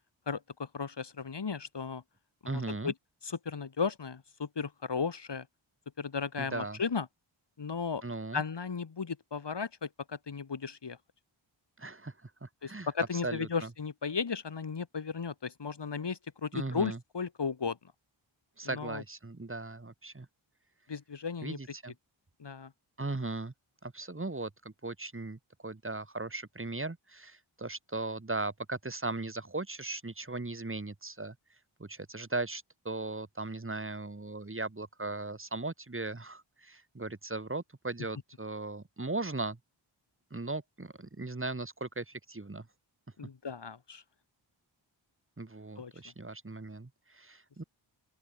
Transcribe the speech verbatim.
хоро такое хорошее сравнение, что может Мгм. быть супернадёжная, суперхорошая, супердорогая Да. машина, но Ну? она не будет поворачивать, пока ты не будешь ехать. То есть пока ты не Абсолютно. заведёшься и не поедешь, она не повернёт. То есть можно на месте крутить руль Мгм. сколько угодно. Но Согласен, да, вообще. без движения не Видите? прийти. Да. Мгм. Абсо ну вот, как бы очень такой, да, хороший пример. То, что, да, пока ты сам не захочешь, ничего не изменится. Получается, ждать, что там, не знаю, яблоко само тебе, говорится, в рот упадёт, э, можно, но, э, не знаю, насколько эффективно. Да уж. Вот, Точно. очень важный момент. Н